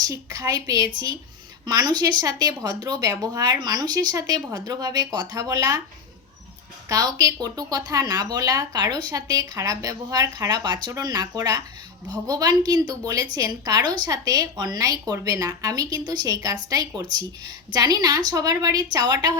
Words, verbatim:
শিক্ষাই পেয়েছি মানুষের সাথে ভদ্র ব্যবহার, মানুষের সাথে ভদ্রভাবে কথা বলা, কাউকে কটু কথা না বলা, কারোর সাথে খারাপ ব্যবহার খারাপ আচরণ না করা। ভগবান কিন্তু বলেছেন কারোর সাথে অন্যায় করবে না, আমি কিন্তু সেই কাজটাই করছি। জানি না সবার বাড়ির চাওয়াটা